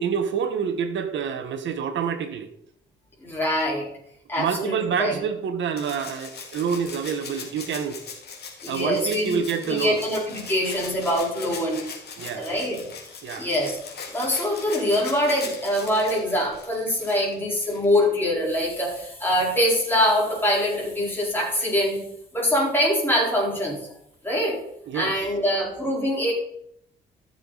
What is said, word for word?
In your phone, you will get that uh, message automatically. Right. Multiple Absolutely banks will correct. put the uh, loan is available. You can uh, one Yes, click you will we, get the we get loan. the notifications about loan, Yeah, right? yeah, Yes. Uh, so the real world, ex- uh, world examples like this more clearer, like uh, uh, Tesla autopilot reduces accident, but sometimes malfunctions, right? yes. And uh, proving